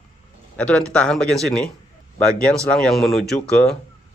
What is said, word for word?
Nah, itu nanti tahan bagian sini, bagian selang yang menuju ke